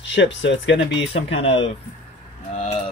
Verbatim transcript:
ships, so it's going to be some kind of uh,